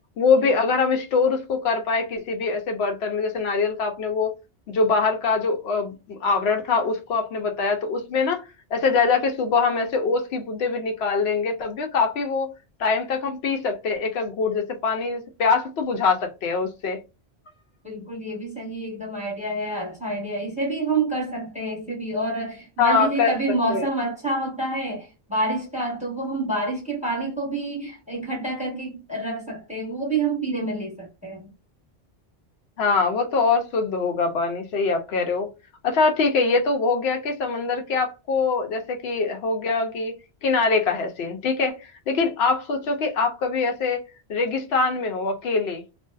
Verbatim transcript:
वो भी अगर हम स्टोर उसको कर पाए किसी भी ऐसे बर्तन में, जैसे नारियल का आपने वो जो बाहर का जो अ, आवरण था उसको आपने बताया, तो उसमें ना ऐसे जा जाके सुबह हम ऐसे ओस की बूंदे भी निकाल लेंगे, तब भी काफी वो टाइम तक हम पी सकते हैं, एक एक घूंट जैसे पानी, प्यास तो बुझा सकते हैं उससे। बिल्कुल, ये भी सही एकदम आइडिया है, अच्छा आइडिया, इसे भी हम कर सकते हैं, इसे भी। और मान हाँ लीजिए कर कभी सकते हैं। मौसम अच्छा होता है बारिश का, तो वो हम बारिश के पानी को भी इकट्ठा करके रख सकते हैं, वो भी हम पीने में ले सकते हैं। हाँ वो तो और शुद्ध होगा पानी, सही आप कह रहे हो। अच्छा ठीक है, ये तो हो गया कि समंदर के आपको, जैसे कि हो गया कि किनारे का है सीन, ठीक है। लेकिन आप सोचो कि आप कभी ऐसे रेगिस्तान में हो अकेले,